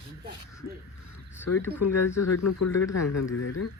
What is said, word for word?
ସେଇଠି ଫୁଲ ଗାଛି ସେଇଠୁ ଫୁଲ ଟିକେ ସାଙ୍ଗେ ସାଙ୍ଗେ ଦେଇଦେ